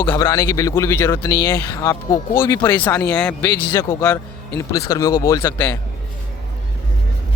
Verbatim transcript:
घबराने की बिल्कुल भी ज़रूरत नहीं है। आपको कोई भी परेशानी है बेझिझक होकर इन पुलिसकर्मियों को बोल सकते हैं।